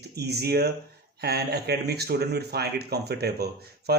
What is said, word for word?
easier and academic student will find it comfortable. For